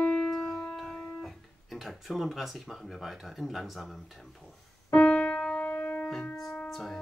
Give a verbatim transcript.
In Takt fünfunddreißig machen wir weiter in langsamem Tempo. Eins, zwei,